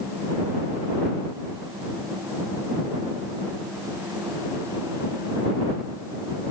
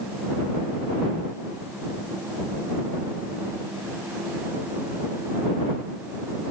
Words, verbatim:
(no speech)